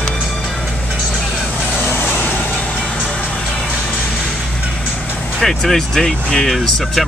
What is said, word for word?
Okay, today's date is September